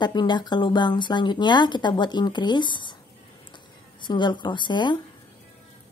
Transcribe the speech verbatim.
Kita pindah ke lubang selanjutnya, kita buat increase single crochet.